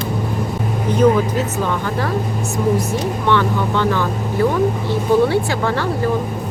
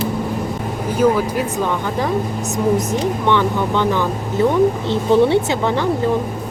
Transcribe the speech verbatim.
Йогурт від Злагода, смузі, манго, банан, льон і полуниця, банан, льон.